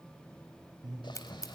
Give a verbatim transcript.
(no speech)